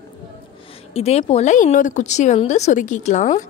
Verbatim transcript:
இதே போல் இன்னொரு குச்சி வந்து சொருக்கிக்கலாம்.